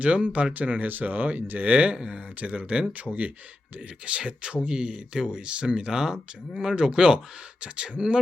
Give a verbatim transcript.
점 발전을 해서 이제 제대로 된 촉이 이제 이렇게 새 촉이 되어 있습니다. 정말 좋고요. 자, 정말